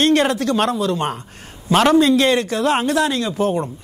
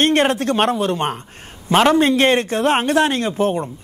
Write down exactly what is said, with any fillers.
நீங்கிறதுக்கு மரம் வருமா? மரம் எங்கே இருக்கிறதோ அங்கே தான் நீங்கள் போகணும்.